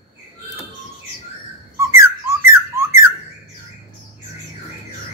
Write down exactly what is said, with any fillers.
(no speech)